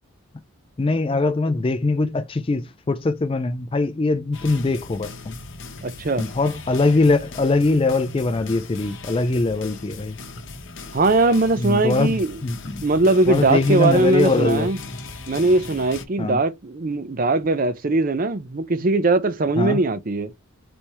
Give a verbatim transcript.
नहीं, अगर तुम्हें देखनी कुछ अच्छी चीज फुर्सत से बने भाई, ये तुम देखो बस तुम। अच्छा। बहुत अलग ही ले, अलग ही लेवल के बना दिए सीरीज, अलग ही लेवल की है भाई। हाँ यार, मैंने सुना है थोड़ा कि मतलब एक थोड़ा डार्क के देखने का बारे में मैंने नजरिया सुना अलग है। है। मैंने ये सुना है कि हाँ डार्क डार्क वेब सीरीज है ना, वो किसी की ज्यादातर समझ में हाँ। नहीं आती है।